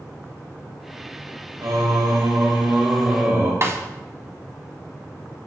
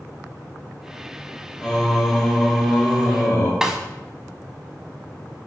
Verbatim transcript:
Oh.